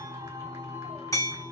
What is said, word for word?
(no speech)